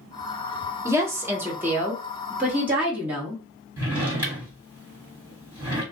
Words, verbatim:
Yes, answered Theo, but he died, you know.